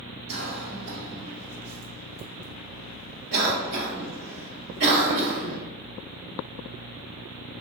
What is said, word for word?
(no speech)